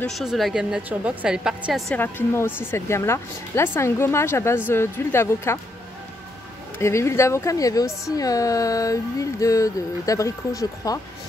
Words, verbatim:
Deux choses de la gamme Naturebox, elle est partie assez rapidement aussi cette gamme là. Là c'est un gommage à base d'huile d'avocat. Il y avait huile d'avocat mais il y avait aussi euh, l'huile d'abricot je crois.